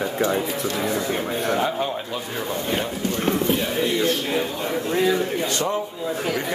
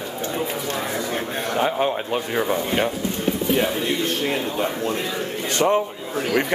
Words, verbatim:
That guy to the new game. I, oh, I'd love to hear about it, yeah. So, we've got